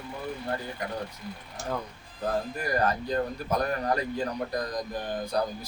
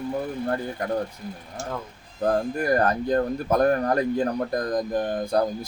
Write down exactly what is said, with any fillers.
முன்னாடியே கடை வச்சிருந்தோம். இப்போ வந்து அங்கே வந்து பழகினால இங்கே நம்மகிட்ட அந்த